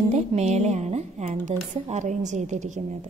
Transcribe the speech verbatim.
ഇതിൻ്റെ മേലെയാണ് anthers arrange ചെയ്തിരിക്കുന്നത്.